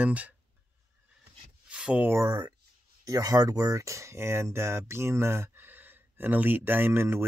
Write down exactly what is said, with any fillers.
And for your hard work and uh, being a, an elite diamond with